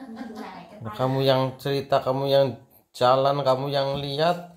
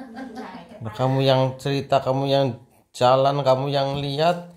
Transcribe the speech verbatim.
Kamu yang cerita, kamu yang jalan, kamu yang lihat.